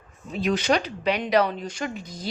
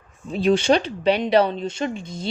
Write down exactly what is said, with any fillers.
You should bend down. You should